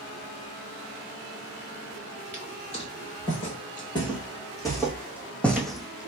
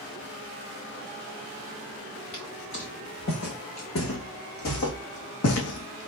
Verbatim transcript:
(no speech)